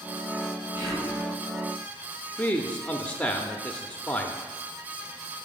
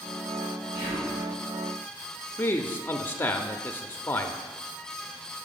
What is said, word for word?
Please understand that this is final.